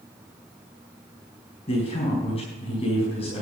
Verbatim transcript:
The account which he gave of his